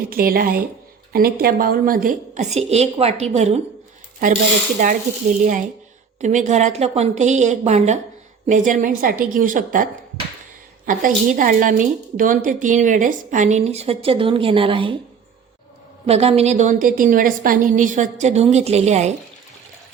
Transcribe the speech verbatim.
घेतलेला आहे आणि त्या बाउलमध्ये अशी एक वाटी भरून हरभऱ्याची डाळ घेतलेली आहे। तुम्ही घरातलं कोणतेही एक भांडं मेजरमेंटसाठी घेऊ शकतात। आता ही डाळला मी दोन ते तीन वेळेस पाणीने स्वच्छ धुवून घेणार आहे। बघा, मी दोन ते तीन वेळेस पाणीने स्वच्छ धुवून घेतलेली आहे।